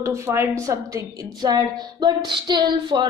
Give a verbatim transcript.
to find something inside, but still for